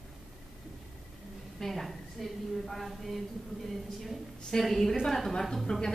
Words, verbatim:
Venga, ser libre para hacer tus propias decisiones. Ser libre para tomar tus propias